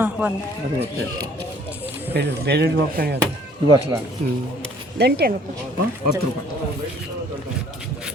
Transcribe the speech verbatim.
ಇದು ಬರ್ತಲ್ಲ ಗಂಟೆ ಹತ್ತು ರೂಪಾಯಿ.